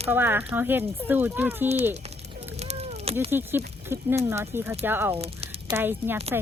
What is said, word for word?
เพราะว่าเขาเห็นสูตรอยู่ที่อยู่ที่คลิปคลิปหนึ่งเนาะที่เขาจะเอาไก่ยัดใส่